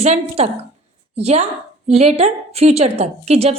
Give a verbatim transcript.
present तक या letter future तक, कि जब